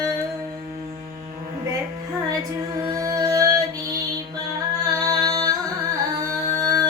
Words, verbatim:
ব্যথা যদি